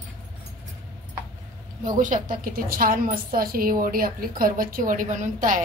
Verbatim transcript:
बघू शकता किती छान मस्त अशी ही वडी आपली खरवसची वडी बनवून तयार